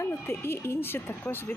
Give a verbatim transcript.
І інші також від